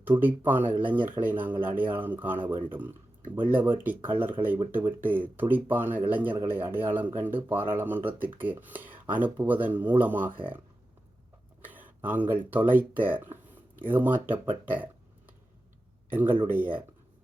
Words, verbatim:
துடிப்பான இளைஞர்களை நாங்கள் அடையாளம் காண வேண்டும். வெள்ள வேட்டி கள்ளர்களை விட்டுவிட்டு துடிப்பான இளைஞர்களை அடையாளம் கண்டு பாராளுமன்றத்திற்கு அனுப்புவதன் மூலமாக நாங்கள் தொலைத்த ஏமாற்றப்பட்ட எங்களுடைய